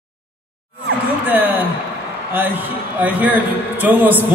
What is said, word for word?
I hope that I, I hear Jungkook's